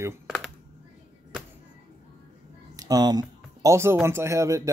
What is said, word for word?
Um, also, once I have it